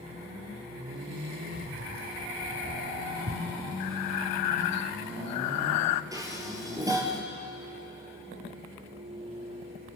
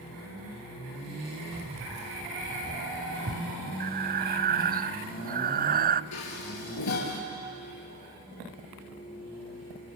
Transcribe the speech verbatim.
(no speech)